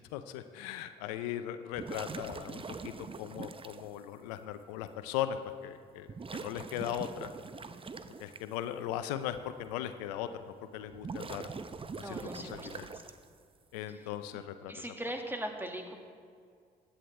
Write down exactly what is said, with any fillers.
Entonces, ahí retrata un poquito cómo, cómo los, las, cómo las personas, pues, que, que no les queda otra. Es que no lo hacen no es porque no les queda otra, no porque les guste andar haciendo cosas aquí. Entonces, retrata. ¿Y si crees que las películas